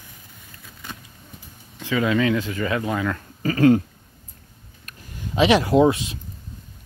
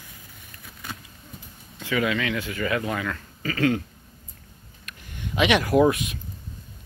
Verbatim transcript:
See what I mean? This is your headliner. I got horse